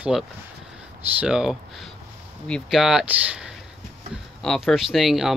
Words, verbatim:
flip. So we've got uh, first thing, um,